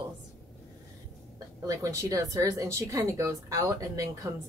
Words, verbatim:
like when she does hers, and she kind of goes out and then comes